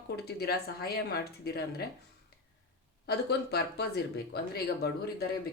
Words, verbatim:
ಕೊಡ್ತಿದ್ದೀರಾ, ಸಹಾಯ ಮಾಡ್ತಿದ್ದೀರಾ ಅಂದರೆ ಅದಕ್ಕೊಂದು ಪರ್ಪಸ್ ಇರಬೇಕು. ಅಂದರೆ ಈಗ ಬಡವರಿದ್ದಾರೆ,